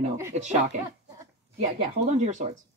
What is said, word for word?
No, it's shocking. Yeah, yeah, hold on to your swords.